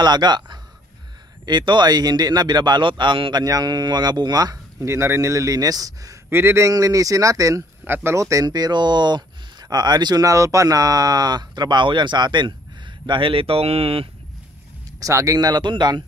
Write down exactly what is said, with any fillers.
alaga. Ito ay hindi na binabalot ang kanyang mga bunga, hindi na rin nililinis. Pwede ding linisin natin at balutin, pero uh, additional pa na trabaho yan sa atin. Dahil itong saging na latundan